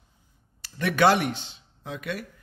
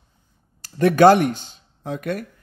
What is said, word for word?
the gullies, okay?